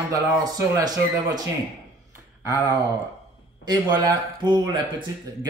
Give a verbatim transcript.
dollars sur l'achat de votre chien. Alors, et voilà pour la petite